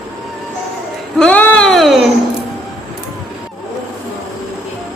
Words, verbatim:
হুম